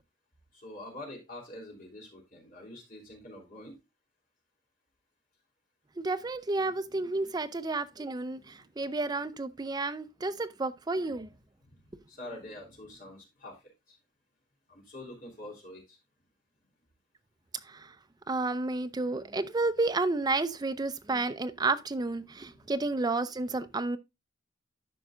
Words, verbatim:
So about the art exhibit this weekend, are you still thinking of going? Definitely, I was thinking Saturday afternoon, maybe around two p m. Does that work for you? Saturday at two sounds perfect. I'm so looking forward to it. Uh, me too. It will be a nice way to spend an afternoon getting lost in some